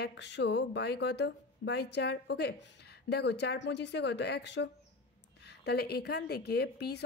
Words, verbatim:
একশো বাই কত বাই চার। ওকে দেখো চার পঁচিশে কত একশো, তাহলে এখান থেকে পি